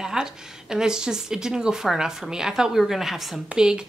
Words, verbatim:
that, and it's just, it didn't go far enough for me. I thought we were gonna have some big